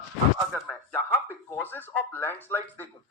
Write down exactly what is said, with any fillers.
अब अगर मैं यहाँ पे कॉजेस ऑफ लैंडस्लाइड्स देखूं